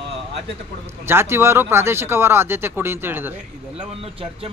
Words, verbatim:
ಆದ್ಯತೆ ಕೊಡಬೇಕು, ಜಾತಿವಾರು ಪ್ರಾದೇಶಿಕವಾರು ಆದ್ಯತೆ ಕೊಡಿ ಅಂತ ಹೇಳಿದ್ದಾರೆ. ಇದೆಲ್ಲವನ್ನು ಚರ್ಚೆ